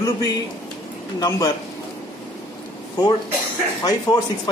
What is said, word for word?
W P number four five four six five.